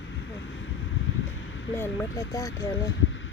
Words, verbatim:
แน่นมืดแล้วจ้าแถวนี้